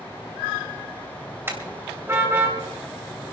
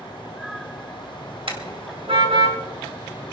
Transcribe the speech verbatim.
(no speech)